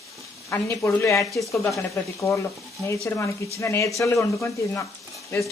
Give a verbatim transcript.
అన్ని పొడులు యాడ్ చేసుకోబాకండి ప్రతి కూరలో. నేచర్ మనకి ఇచ్చిన నేచురల్గా వండుకొని తిన్నాం.